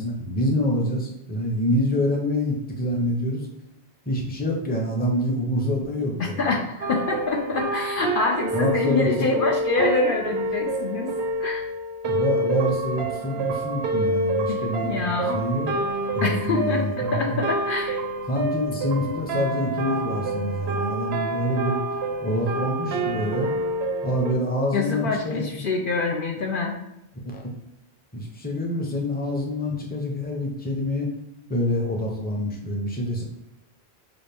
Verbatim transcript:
Biz ne olacağız? Yani İngilizce öğrenmeye gittik zannediyoruz. Hiçbir şey yok yani. Adam gibi umursadığı yok yani. Artık siz de İngilizceyi başka yerden öğreneceksiniz. Var, varsa yoksa yoksun yani. Başka bir ya. Şey yok. Yani, sanki sınıfta sadece ikimiz varsınız yani. Adam böyle bir odaklanmış ki böyle. Ama böyle ağzından gözü başka çıkacak, hiçbir şey görmüyor değil mi? Hiçbir şey görmüyor. Senin ağzından çıkacak her bir kelimeye böyle odaklanmış böyle bir şey desin.